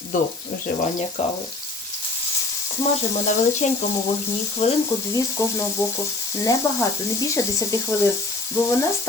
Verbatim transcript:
до вживання кави. Смажимо на величенькому вогні, хвилинку-дві з кожного боку. Небагато, не більше десяти хвилин, бо вона